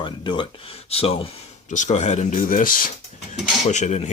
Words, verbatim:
try to do it. So just go ahead and do this. Push it in here.